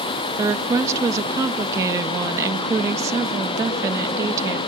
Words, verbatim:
The request was a complicated one, including several definite details.